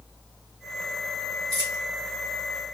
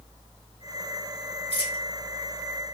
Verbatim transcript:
(no speech)